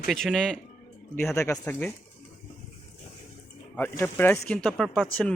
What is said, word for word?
পেছনে দুই হাতের কাজ থাকবে। আর এটা প্রাইস কিন্তু আপনার পাচ্ছেন